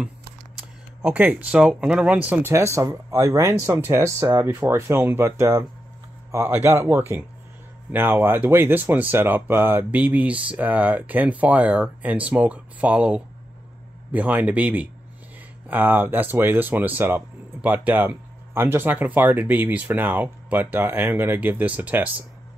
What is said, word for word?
Okay, so I'm going to run some tests. I've, I ran some tests uh, before I filmed, but uh, I got it working. Now, uh, the way this one's set up, uh, B Bs uh, can fire and smoke follow behind the B B. Uh, that's the way this one is set up. But um, I'm just not going to fire the B Bs for now, but uh, I am going to give this a test.